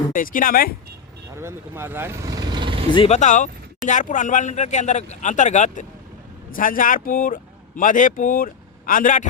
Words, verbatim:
इसकी नाम है धर्मेंद्र कुमार राय जी। बताओ, झंझारपुर अनुमंडल के अंदर अंतर्गत झंझारपुर, मधेपुर, आंध्रा